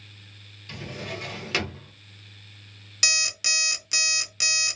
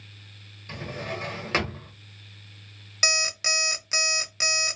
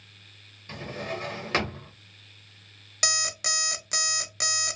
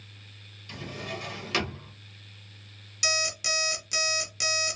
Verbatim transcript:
(no speech)